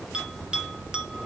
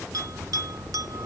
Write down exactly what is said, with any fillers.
(no speech)